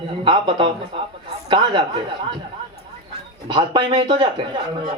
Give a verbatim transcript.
आप बताओ कहाँ जाते? भाजपा में ही तो जाते हैं।